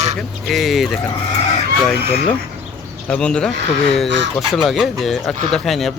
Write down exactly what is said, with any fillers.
দেখেন এই দেখেন ড্রয়িং করলো। আর বন্ধুরা খুবই কষ্ট লাগে যে আর তো দেখায়নি।